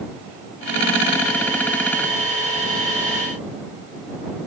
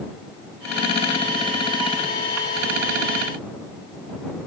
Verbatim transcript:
(no speech)